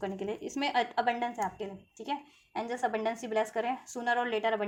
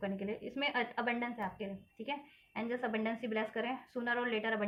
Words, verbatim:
करने के लिए, इसमें अबंडेंस है आपके लिए, ठीक है। एंजल्स अबंडेंस ही ब्लेस करें, सूनर और लेटर